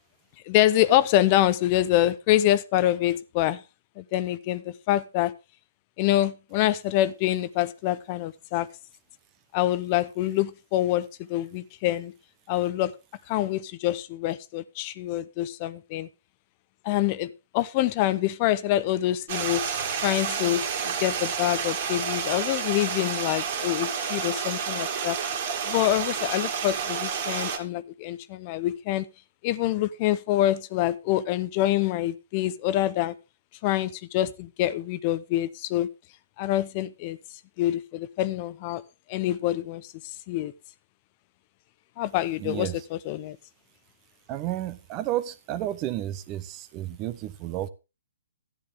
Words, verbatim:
There's the ups and downs, so there's the craziest part of it, but then again, the fact that you know when I started doing a particular kind of task, I would like look forward to the weekend. I would look. I can't wait to just rest or chill or do something. And it, oftentimes, before I started all those, you know, trying to get the bag or pay bills, I was just living like oh, it's cute or something like that. But obviously, I look forward to the weekend. I'm like okay, enjoying my weekend, even looking forward to like oh, enjoying my days other than trying to just get rid of it. So I don't think it's beautiful, depending on how anybody wants to see it. How about you, though? What's your Yes. thought on it? I mean, adult adulting is is is beautiful.